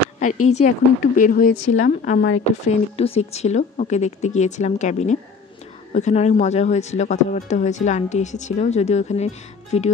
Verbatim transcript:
আর এই যে এখন একটু বের হয়েছিলাম, আমার একটা ফ্রেন্ড একটু সিক ছিল, ওকে দেখতে গিয়েছিলাম ক্যাবিনে। ওইখানে অনেক মজা হয়েছিল, কথাবার্তা হয়েছিল, আন্টি এসেছিল, যদিও ওখানে ভিডিও